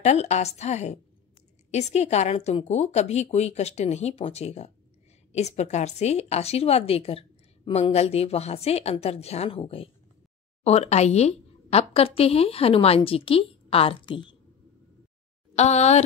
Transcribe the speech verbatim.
अटल आस्था है। इसके कारण तुमको कभी कोई कष्ट नहीं पहुंचेगा। इस प्रकार से आशीर्वाद देकर मंगलदेव वहां से अंतर्ध्यान हो गए। और आइए अब करते हैं हनुमान जी की आरती। आर